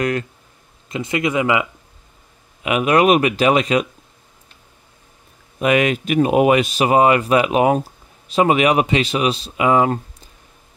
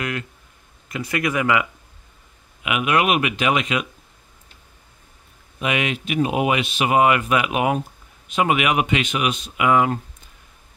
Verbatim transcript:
to configure their map, and they're a little bit delicate. They didn't always survive that long. Some of the other pieces um,